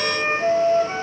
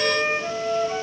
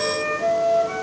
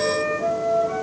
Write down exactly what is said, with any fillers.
(no speech)